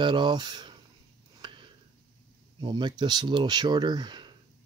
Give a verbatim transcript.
that off. We'll make this a little shorter.